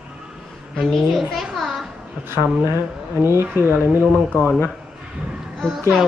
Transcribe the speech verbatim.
อันนี้ไส้คอคำนะฮะอันนี้คืออะไรไม่รู้มังกรวะลูกแก้ว